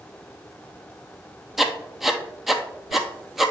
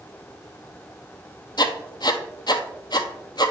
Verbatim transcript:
(no speech)